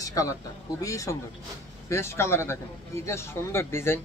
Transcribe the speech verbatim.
কালারটা খুবই সুন্দর, ফ্রেশ কালারে দেখেন কি যে সুন্দর ডিজাইন।